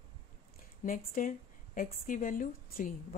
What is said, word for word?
next है x की value three,